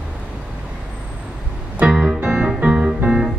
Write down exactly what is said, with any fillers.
(no speech)